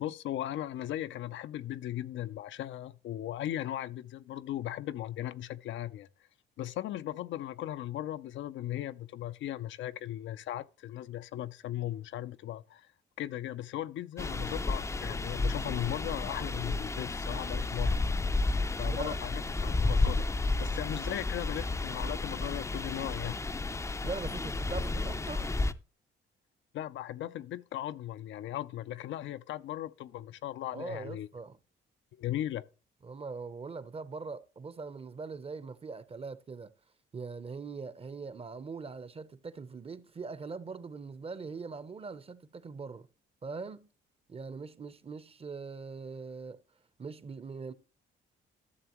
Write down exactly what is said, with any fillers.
بص، هو انا انا زيك، انا بحب البيتزا جدا، بعشقها، واي انواع البيتزات برضو بحب المعجنات بشكل عام يعني. بس انا مش بفضل ان اكلها من بره بسبب ان هي بتبقى فيها مشاكل، ساعات الناس بيحصل لها تسمم، مش عارف بتبقى كده كده. بس هو البيتزا بشوفها يعني بشوفها من بره احلى من البيت الصراحه بقى في مره. فورق حاجات بطاطا. بس يعني مش زي كده بلف معلقات بجرب كل نوع يعني. لا انا كنت بتحبها في البيت اكتر. لا، بحبها في البيت كأضمن يعني أضمن، لكن لا، هي بتاعت بره بتبقى ما شاء الله عليها اه يا يعني اسطى. جميلة. هما بقول لك بتاع بره. بص انا بالنسبه لي زي ما في اكلات كده، يعني هي هي معموله علشان تتاكل في البيت، في اكلات برضو بالنسبه لي هي معموله علشان تتاكل بره. فاهم؟ يعني مش مش مش آه، مش ب-